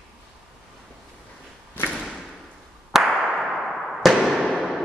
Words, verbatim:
(no speech)